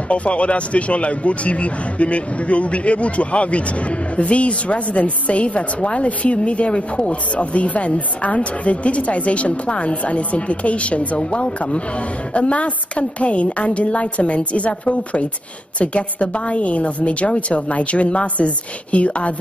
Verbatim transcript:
offer other stations like GoTV, they, may, they will be able to have it. These residents say that while a few media reports of the events and the digitization plans and its implications are welcome, a mass campaign and enlightenment is appropriate to get the buy-in of the majority of Nigerian masses who are